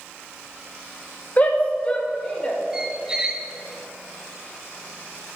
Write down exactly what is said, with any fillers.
(no speech)